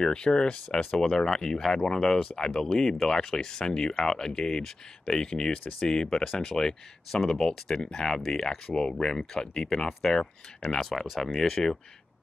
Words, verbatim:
you're curious as to whether or not you had one of those, I believe they'll actually send you out a gauge that you can use to see, but essentially some of the bolts didn't have the actual rim cut deep enough there, and that's why it was having the issue.